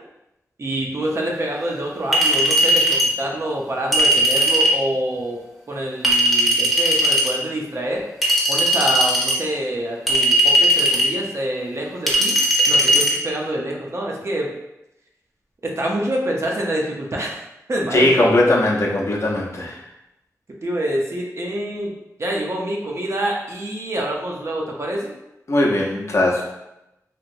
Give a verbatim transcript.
y tú estarle pegando desde otro ángulo, no sé, electrocutarlo, pararlo, detenerlo, o con el, este, con el poder de distraer, pones a, no sé, a tu copia, entre comillas, eh, lejos de ti, lo que tú estés pegando de lejos, ¿no? Es que está mucho de pensarse en la dificultad. Sí, completamente, completamente. ¿Qué te iba a decir? Eh, ya llegó mi comida y hablamos luego, ¿te parece? Muy bien, estás.